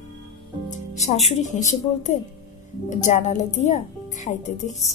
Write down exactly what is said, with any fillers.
শাশুড়ি হেসে বলতেন, জানালা দিয়া খাইতে দেখছি।